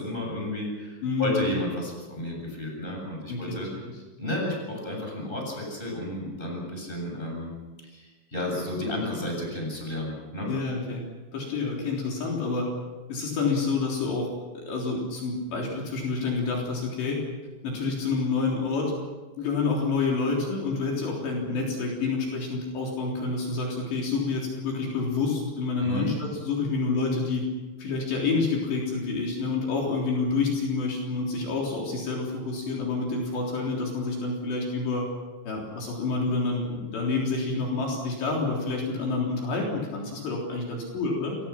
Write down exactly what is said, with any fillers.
immer irgendwie Mhm. wollte jemand was von mir gefühlt, ne? Und ich Okay, wollte verstehe ich. ne, ich brauchte einfach 'n Ortswechsel, um dann 'n bisschen, ähm, ja, so die andere Seite kennenzulernen, ne? Ja, okay. Verstehe, okay, interessant. Aber ist es dann nicht so, dass du auch, äh, also, zum Beispiel zwischendurch dann gedacht hast: „Okay, natürlich zu 'nem neuen Ort gehören auch neue Leute“, und du hättest ja auch dein Netzwerk dementsprechend ausbauen können, dass du sagst: „Okay, ich suche mir jetzt wirklich bewusst in meiner neuen Mhm. Stadt suche ich mir nur Leute, die vielleicht ja ähnlich geprägt sind wie ich, ne, und auch irgendwie nur durchziehen möchten und sich auch so auf sich selber fokussieren“, aber mit dem Vorteil, ne, dass man sich dann vielleicht über, ja, was auch immer du dann dann da nebensächlich noch machst, dich darüber vielleicht mit anderen unterhalten kannst. Das wäre doch eigentlich ganz cool, oder?